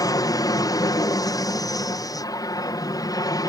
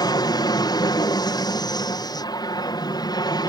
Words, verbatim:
(no speech)